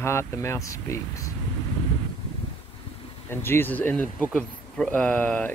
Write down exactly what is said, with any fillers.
Heart, the mouth speaks. And Jesus, in the book of uh,